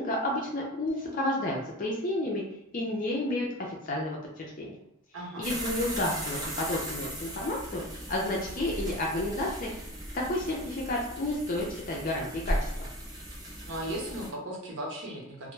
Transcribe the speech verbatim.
Обычно не сопровождаются пояснениями и не имеют официального подтверждения. И Ага. если не удастся найти подобную информацию о значке или организации, такой сертификат не стоит считать гарантией качества. Ну а если на упаковке вообще нет никаких